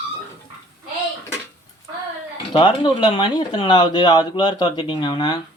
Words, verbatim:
திறந்து விடல, மணி எத்தனை நாள் ஆகுது? அதுக்குள்ளார துரத்திட்டீங்க அவனை.